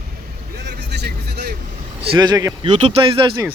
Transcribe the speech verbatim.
Birader bizi de çek, bizi dayım. Size çekeyim. YouTube'dan izlersiniz.